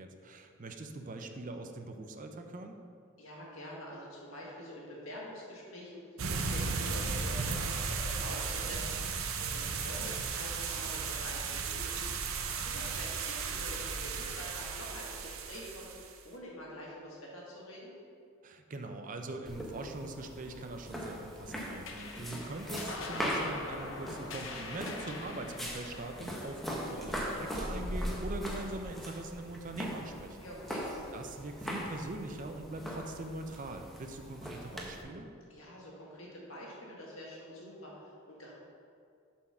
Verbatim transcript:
Jetzt. Möchtest du Beispiele aus dem Berufsalltag hören? Ja, gerne. Also zum Beispiel so in Bewerbungsgesprächen, wenn jetzt Leute ähm, Vorgesetzten irgendwie vorgeschlagen haben oder reingeschrieben, immer sehr flexibel und es ist einfach locker ins Gespräch kommen, ohne immer gleich über das Wetter zu reden. Genau, also im Vorstellungsgespräch kann das schon sehr gut passieren. Du könntest zum Beispiel mit einem kurzen Kompliment zum Arbeitsumfeld starten, auf aktuelle Projekte eingehen oder gemeinsame Interessen im Unternehmen ansprechen. Ja, okay. Das wirkt viel persönlicher und bleibt trotzdem neutral. Willst du konkrete Beispiele? Ja, so konkrete Beispiele, das wäre schon super. Und